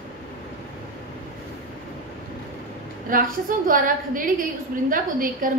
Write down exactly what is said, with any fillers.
राक्षसों द्वारा खदेड़ी गई उस वृंदा को देखकर